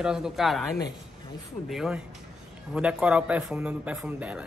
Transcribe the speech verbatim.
Cheirosa do caralho, man. Aí fudeu, hein? Vou decorar o perfume, não do perfume dela.